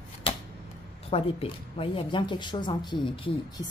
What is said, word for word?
trois d'épée. Vous voyez, il y a bien quelque chose hein, qui, qui, qui se